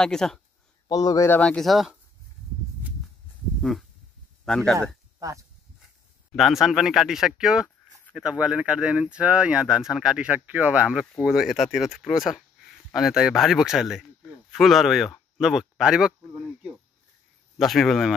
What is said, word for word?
बाँकी छ पल्लो गइरा बाँकी छ धान काट्दै धान सान पनि काटिसक्यो यता बुवाले नै काट्दै हुनुहुन्छ यहाँ धान सान काटिसक्यो अब हाम्रो कोदो यतातिर थुप्रो छ अनि यता यो भारी बोक्छ यसले फुलहरू हो यो ल बोक भारी बोक दशमी फुलमा